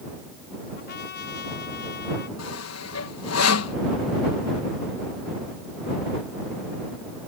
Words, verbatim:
(no speech)